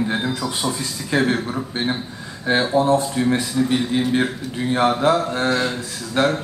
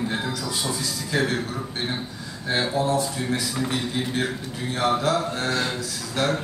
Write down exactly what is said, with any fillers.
Dedim çok sofistike bir grup. Benim on-off düğmesini bildiğim bir dünyada sizler